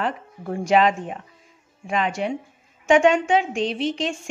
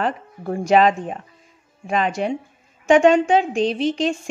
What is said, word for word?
गुंजा दिया। राजन तदंतर देवी के